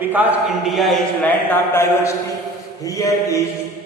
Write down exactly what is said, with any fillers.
Because India is land of diversity, here is